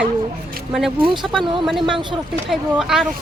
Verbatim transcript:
মানে মুখ চাপানো মানে মাংস রক্তি খাইব আর